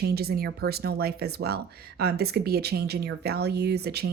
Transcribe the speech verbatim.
changes in your personal life as well. Um, this could be a change in your values, a change